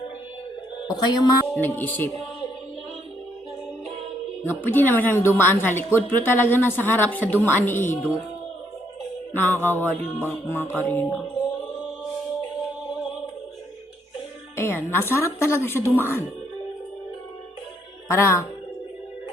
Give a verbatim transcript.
O kayo mga nag-isip nga pwede naman siyang dumaan sa likod, pero talaga nasa harap sa dumaan ni Ido. Nakakawa, diba mga Karina? Ayan, nasa harap talaga siya dumaan. Para